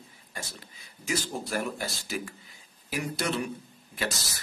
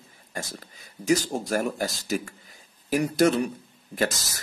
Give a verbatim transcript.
acid. This oxaloacetic in turn gets